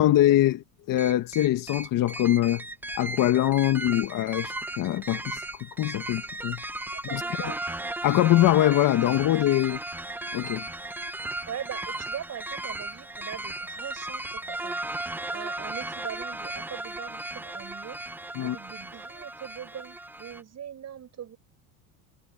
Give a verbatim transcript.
dans des euh, tu sais, les centres genre comme euh, Aqualand ou euh, je- euh, par contre, c'est- comment ça s'appelle le truc, là Aqua Boulevard, ouais, voilà. En gros, des. Ok. Ouais, bah, et tu vois, par exemple, en Belgique, on a des grands centres, quoi. Enfin, un, un équivalent de Aquaboulevard, mais sauf en mieux, Mm. avec des grands toboggans, des énormes toboggans.